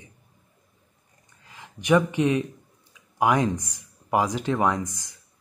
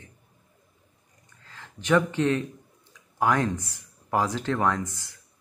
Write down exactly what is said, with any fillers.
जबकि ions, positive ions